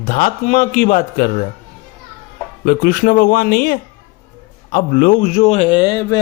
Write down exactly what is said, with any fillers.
धात्मा की बात कर रहे हैं, वे कृष्ण भगवान नहीं है। अब लोग जो है वे